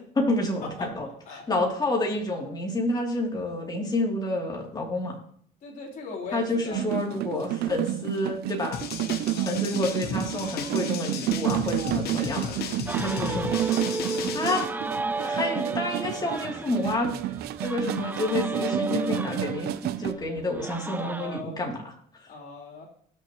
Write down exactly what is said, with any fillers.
不是老太老老套的一种明星，他是那个林心如的老公嘛。对对，这个我也他就是说，如果粉丝对吧，粉丝如果对他送很贵重的礼物啊，或者怎么怎么样的，他就会说啊，还当然应该孝敬父母啊，这个什么就类似于神经病啊，给你就给你的偶像送那么多礼物干嘛？